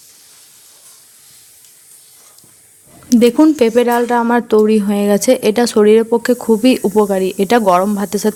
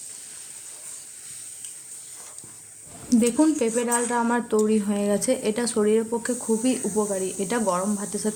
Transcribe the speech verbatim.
দেখুন পেঁপে ডালটা আমার তৈরি হয়ে গেছে। এটা শরীরের পক্ষে খুবই উপকারী। এটা গরম ভাতের সাথে